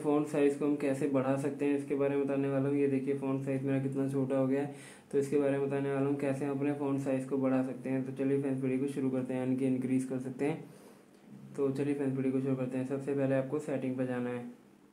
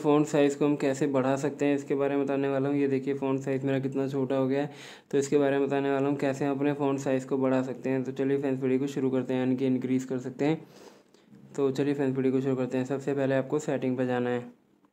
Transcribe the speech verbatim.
Font size को हम कैसे बढ़ा सकते हैं इसके बारे में बताने वाला हूँ। ये देखिए फ़ॉन्ट साइज़ मेरा कितना छोटा हो गया है, तो इसके बारे में बताने वाला हूँ कैसे हम अपने फ़ॉन्ट साइज़ को बढ़ा सकते हैं। तो चलिए फ्रेंड्स वीडियो को शुरू करते हैं, यानी कि इंक्रीज़ कर सकते हैं। तो चलिए फ्रेंड्स वीडियो को शुरू करते हैं। सबसे पहले आपको सेटिंग पर जाना है।